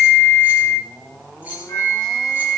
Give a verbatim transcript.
(no speech)